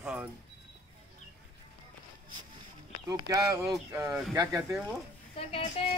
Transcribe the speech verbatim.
हाँ तो क्या वो आ, क्या कहते हैं वो सर कहते हैं